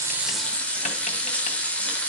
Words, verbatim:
(no speech)